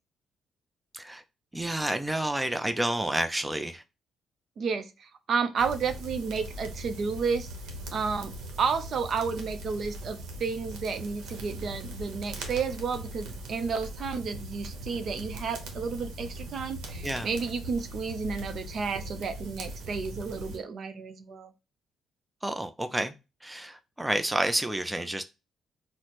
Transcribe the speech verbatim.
Yeah, no, I d I don't actually. Yes, um, I would definitely make a to-do list, um, also, I would make a list of things that need to get done the next day as well, because in those times that you see that you have a little bit of extra time, Yeah. maybe you can squeeze in another task so that the next day is a little bit lighter as well. Oh, okay. Alright, so I see what you're saying, just